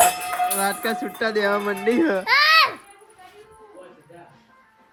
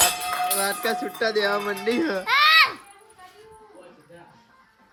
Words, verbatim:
રાત કા છુટ્ટા દેવા મંડી है